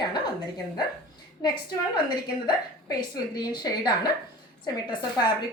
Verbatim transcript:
ആണ് വന്നിരിക്കുന്നത്. Next one വന്നിരിക്കുന്നത് പേസ്റ്റൽ ഗ്രീൻ ഷെയ്ഡാണ്. Semi tussar fabric